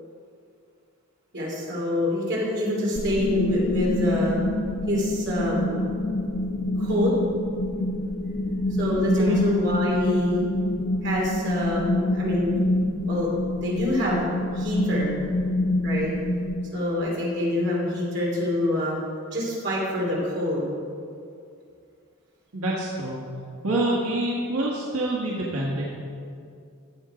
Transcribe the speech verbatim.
Yes, so he cannot even sustain with, with uh, his um, coat. So that's the Mm. reason why he has. Um, I mean, well, they do have heater, right? So I think they do have heater to uh, just fight for the cold. That's true. Well, it will still be depending.